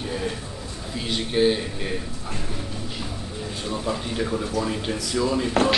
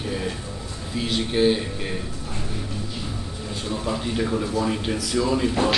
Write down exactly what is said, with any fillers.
fisiche che sono partite con le buone intenzioni, però